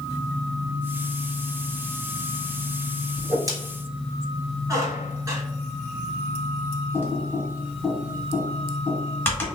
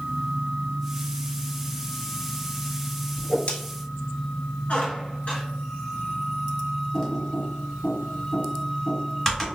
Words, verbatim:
(no speech)